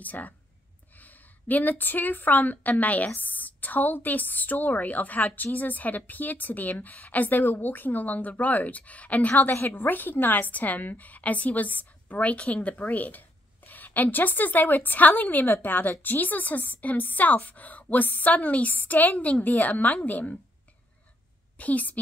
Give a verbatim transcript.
Then the two from Emmaus told their story of how Jesus had appeared to them as they were walking along the road, and how they had recognized him as he was breaking the bread. And just as they were telling them about it, Jesus his, himself was suddenly standing there among them. Peace be